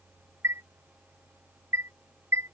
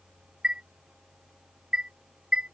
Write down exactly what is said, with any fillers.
(no speech)